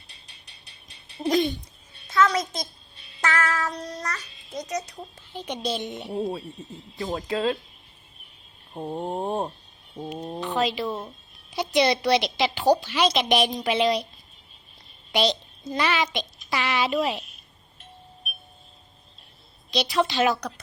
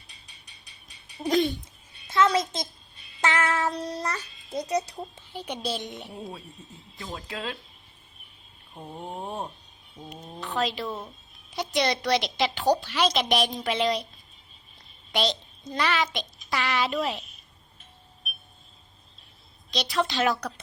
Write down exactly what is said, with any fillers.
ถ้าไม่ติดตามนะเดี๋ยวจะทุบให้กระเด็นเลยโอ้ยโจดเกินโอ้โหคอยดูถ้าเจอตัวเด็กจะทุบให้กระเด็นไปเลยเตะหน้าเตะตาด้วยเกดชอบทะเลาะกับ